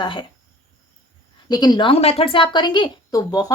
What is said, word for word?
है। लेकिन long method से आप करेंगे तो बहुत